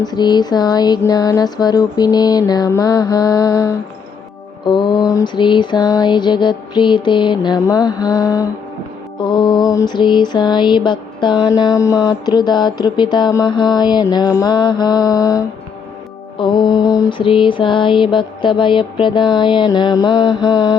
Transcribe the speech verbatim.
శ్రీ సాయి జ్ఞాన స్వరూపిణే నమః. ఓం శ్రీ సాయి జగత్ప్రీతే నమః. ఓం శ్రీ సాయి భక్తానాం మాతృదాతృపితామహాయ నమః. ఓం శ్రీ సాయి భక్తభయప్రదాయ నమః.